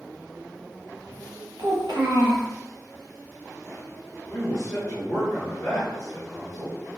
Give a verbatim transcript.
We will set to work on that, said Hansel.